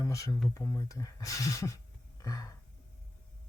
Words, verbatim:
Машинку помити.